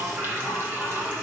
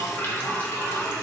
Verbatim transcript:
(no speech)